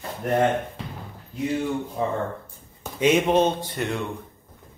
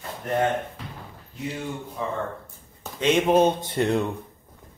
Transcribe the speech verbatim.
that you are able to